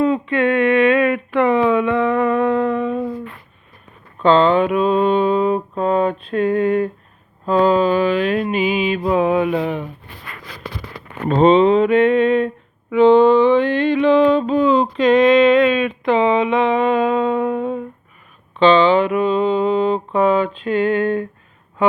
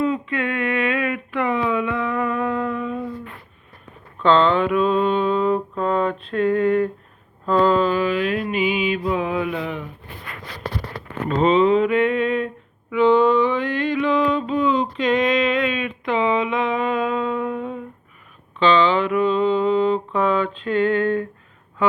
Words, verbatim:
বুকের তলা কারো কাছে হয়নি বলা, ভরে রইল বুকের তলা কারো কাছে